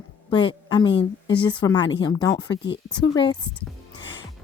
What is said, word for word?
But I mean, it's just reminding him, don't forget to rest.